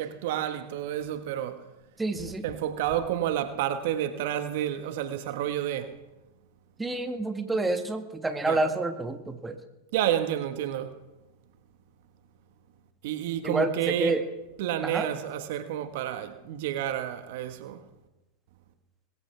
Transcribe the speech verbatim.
actual y todo eso, pero sí, sí, sí. enfocado como a la parte detrás del, o sea, el desarrollo de... Sí, un poquito de eso, y también hablar sobre el producto, pues. Ya, ya entiendo, entiendo. Y, y como Igual, que, que planeas ajá. hacer como para llegar a, a eso.